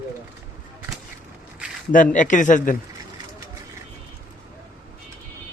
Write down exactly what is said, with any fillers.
দেন এক KG size দেন।